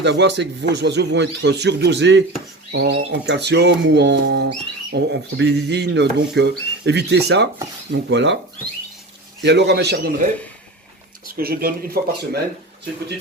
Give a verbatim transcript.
D'avoir, c'est que vos oiseaux vont être surdosés en, en calcium ou en, en, en probioline, donc euh, évitez ça. Donc voilà. Et alors à mes chardonnerets, ce que je donne une fois par semaine, c'est une petite